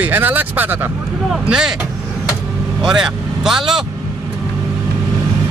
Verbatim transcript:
Ένα αλλάξει πάτα τα. Ναι. Ωραία. Το άλλο.